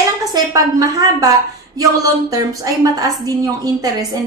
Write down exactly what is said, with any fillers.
Kaya lang kasi pag mahaba yung loan terms ay mataas din yung interest and